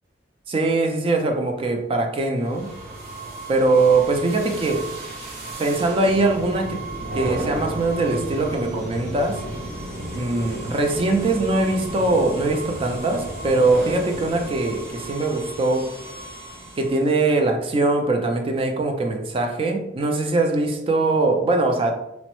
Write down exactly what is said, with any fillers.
Sí, sí, sí, o sea, como que para qué, ¿no? Pero pues fíjate que pensando ahí alguna que, que sea más o menos del estilo que me comentas, mm, recientes no he visto, no he visto tantas, pero fíjate que una que, que sí me gustó, que tiene la acción, pero también tiene ahí como que mensaje, no sé si has visto, bueno, o sea,